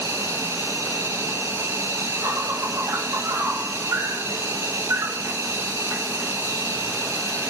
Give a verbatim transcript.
(no speech)